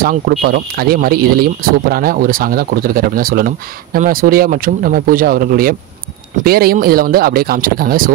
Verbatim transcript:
Song கொடுப்பாரோ அதே மாதிரி இதுலேயும் சூப்பரான ஒரு சாங் தான் கொடுத்துருக்காரு அப்படின்னு தான் சொல்லணும். நம்ம சூர்யா மற்றும் நம்ம பூஜா அவர்களுடைய பேரையும் இதில் வந்து அப்படியே காமிச்சிருக்காங்க. ஸோ